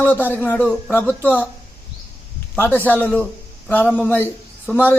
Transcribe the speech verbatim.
నాలుగో తారీఖు నాడు ప్రభుత్వ పాఠశాలలు ప్రారంభమై సుమారు